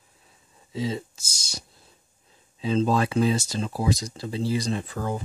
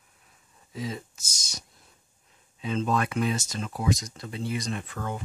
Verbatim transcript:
it's in black mist, and of course it, I've been using it for